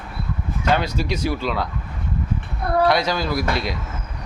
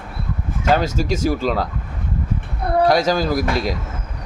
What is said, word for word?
চামিচ তো কিছুই উঠলো না, খালি চামিচ মুখে দিলি কে?